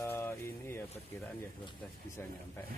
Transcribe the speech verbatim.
Uh, ini ya perkiraan ya dua belas bisa nyampe.